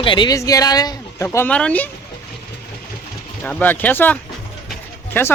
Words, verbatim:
રિવીસ ગેર આવે ધક્કો મારો ની હા બસ ખેંચો ખેંચો